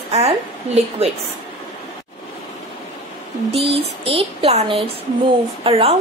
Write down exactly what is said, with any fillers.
and liquids. These eight planets move around